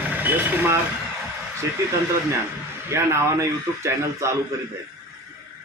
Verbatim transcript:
यशकुमार शेती तंत्रज्ञान या नावाने यूट्यूब चॅनल चालू करीत आहे.